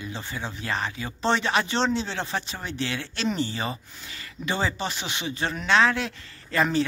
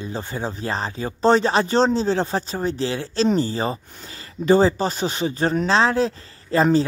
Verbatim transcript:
ferroviario. Poi a giorni ve lo faccio vedere, è mio, dove posso soggiornare e ammirare